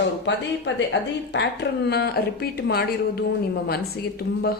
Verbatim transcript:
ಅವರು ಪದೇ ಪದೇ ಅದೇ ಪ್ಯಾಟರ್ನ್ ನ ರಿಪೀಟ್ ಮಾಡಿರೋದು ನಿಮ್ಮ ಮನಸ್ಸಿಗೆ ತುಂಬಾ